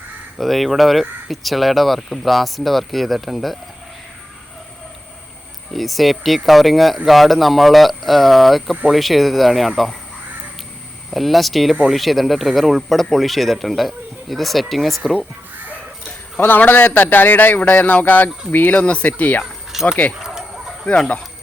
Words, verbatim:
അപ്പോൾ ഇവിടെ ഒരു പിച്ചളയുടെ വർക്ക്, ബ്രാസിൻ്റെ വർക്ക് ചെയ്തിട്ടുണ്ട്. ഈ സേഫ്റ്റി കവറിങ് ഗാർഡ് നമ്മൾ ഒക്കെ പോളിഷ് ചെയ്തതാണ് കേട്ടോ. എല്ലാം സ്റ്റീൽ പോളിഷ് ചെയ്തിട്ടുണ്ട്, ട്രിഗർ ഉൾപ്പെടെ പോളിഷ് ചെയ്തിട്ടുണ്ട്. ഇത് സെറ്റിങ് സ്ക്രൂ. അപ്പോൾ നമ്മുടെ തറ്റാലിയുടെ ഇവിടെ നമുക്ക് ആ വീലൊന്ന് സെറ്റ് ചെയ്യാം. ഓക്കെ, ഇത് കണ്ടോ,